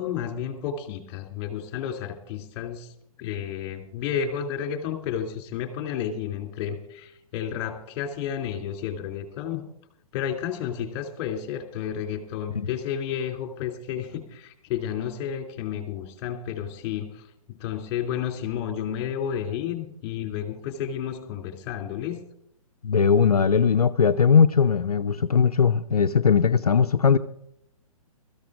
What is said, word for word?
Más bien poquitas. Me gustan los artistas eh, viejos de reggaetón, pero si usted me pone a elegir entre el rap que hacían ellos y el reggaetón, pero hay cancioncitas, pues, cierto, de reggaetón de ese viejo, pues, que, que ya no sé, que me gustan, pero sí. Entonces, bueno, Simón, yo me debo de ir y luego pues seguimos conversando, ¿listo? De una, dale Luis, no, cuídate mucho, me, me gustó pues mucho ese temita que estábamos tocando.